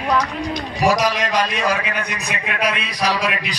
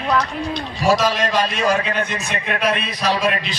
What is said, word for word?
Motaleb Ali organising secretary, শালগড়ের